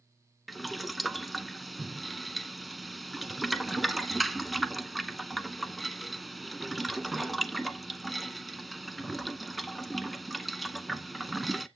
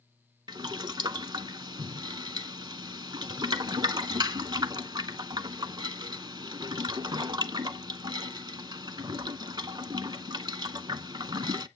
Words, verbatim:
(no speech)